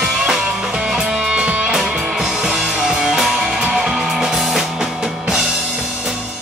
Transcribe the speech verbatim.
(no speech)